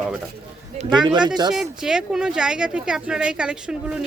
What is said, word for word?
হবে না। বাংলাদেশের যে কোনো জায়গা থেকে আপনারা এই কালেকশনগুলো